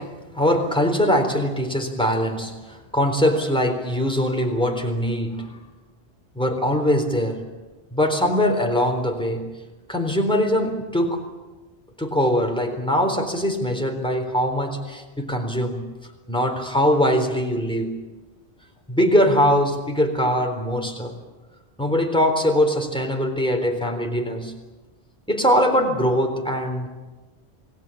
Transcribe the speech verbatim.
Our culture actually teaches balance. Concepts like use only what you need were always there. But somewhere along the way, consumerism took took over. Like now success is measured by how much you consume, not how wisely you live. Bigger house, bigger car, more stuff. Nobody talks about sustainability at a family dinners. It's all about growth and